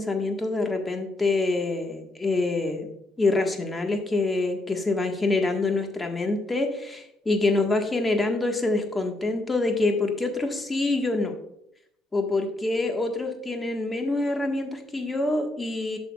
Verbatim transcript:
pensamientos de repente eh, irracionales que, que se van generando en nuestra mente y que nos va generando ese descontento de que ¿por qué otros sí y yo no? O por qué otros tienen menos herramientas que yo y